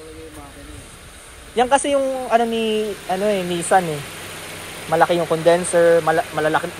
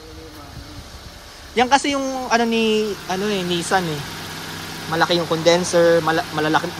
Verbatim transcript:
Yan kasi yung ano ni ano eh Nissan eh. Malaki yung condenser, mal malalaki